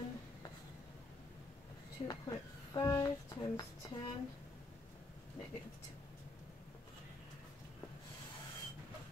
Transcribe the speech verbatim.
two point five times ten, negative two.